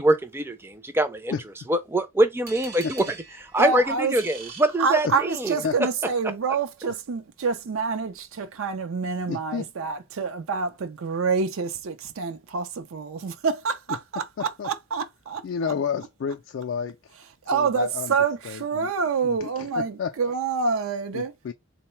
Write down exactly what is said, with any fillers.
You work in video games. You got my interest. What what what do you mean by you work? I well, work in I video was, games. What does I, that I mean? I was just going to say, Rolf just just managed to kind of minimize that to about the greatest extent possible. You know what us Brits are like. Oh, that's so true. Oh my God. We, we